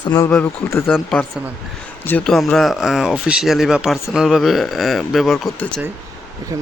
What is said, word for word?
পার্সোনালভাবে খুলতে চান পার্সোনাল, যেহেতু আমরা অফিসিয়ালি বা পার্সোনালভাবে ব্যবহার করতে চাই, এখানে